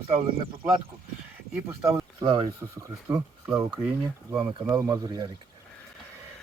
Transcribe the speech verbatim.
Поставили ми прокладку і поставили. Слава Ісусу Христу, слава Україні! З вами канал Мазур Ярик.